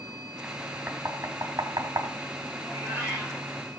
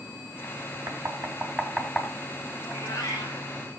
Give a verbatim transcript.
(no speech)